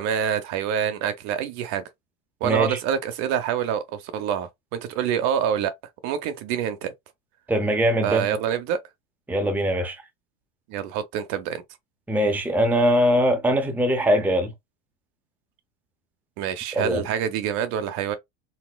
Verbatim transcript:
جماد، حيوان، أكلة، أي حاجة. وأنا أقعد ماشي. أسألك أسئلة أحاول أو- أوصل لها، وأنت تقول لي آه أو لأ، وممكن تديني هنتات. طب ما جامد ده. فيلا نبدأ. يلا بينا يا باشا. يلا حط أنت، ابدأ أنت. ماشي انا انا في دماغي حاجة، يلا. ماشي، طب هل يلا. الحاجة دي جماد ولا حيوان؟